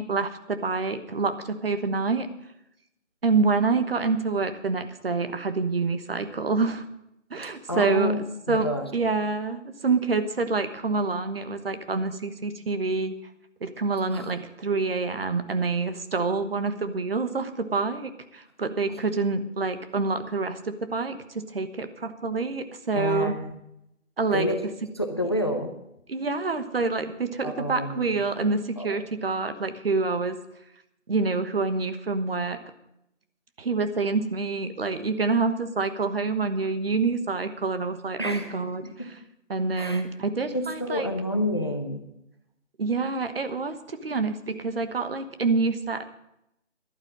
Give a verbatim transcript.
left the bike locked up overnight. And when I got into work the next day, I had a unicycle. So, Oh my so gosh. yeah, some kids had like come along. It was like on the C C T V. They'd come along at like three a m and they stole one of the wheels off the bike, but they couldn't like unlock the rest of the bike to take it properly. So, Um, I they like the literally sec- took the wheel. yeah, so like they took the back Oh, wheel and the security guard, like who I was, you know, who I knew from work, he was saying to me, like, you're gonna have to cycle home on your unicycle. And I was like, oh God. And um, I did it's find so like, annoying. yeah, it was to be honest, because I got like a new set.